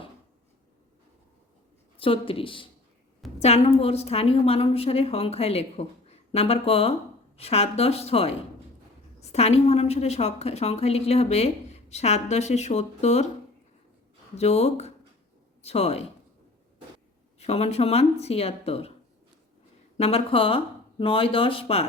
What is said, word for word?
ছত্রিশ। চার নম্বর স্থানীয় মানানুসারে সংখ্যায় লেখো। নাম্বার ক সাত দশ ছয়। স্থানীয় মানানুসারে সংখ্যায় লিখলে হবে সাত দশে সত্তর যোগ ছয় সমান সমান ছিয়াত্তর। নাম্বার খ নয় দশ পাঁচ।